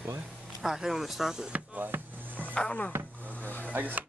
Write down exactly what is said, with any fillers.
What? I think I'm gonna stop it. Why? I don't know. Okay. I guess.